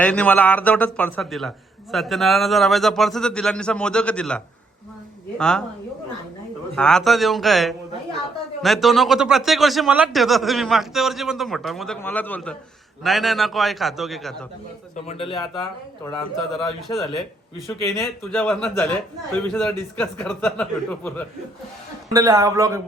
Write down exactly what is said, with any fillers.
यांनी मला अर्धवटच प्रसाद दिला. सत्यनारायणाचा रव्याचा प्रसाद दिला, निसा मोदक दिला. हा आता देऊन काय नाही, तो नको. तो प्रत्येक वर्षी मलाच ठेवतो. मी मागच्या वर्षी पण तो मोठा मोदक मलाच बोलतो, नाही नाही नको आई, खातो की खातो. तर मंडळी आता थोडा आमचा जरा विषय झाले, विषू केने तुझ्या वर्णात झाले, तो विषय जरा डिस्कस करताना भेटू पुरं. मंडळी हा ब्लॉग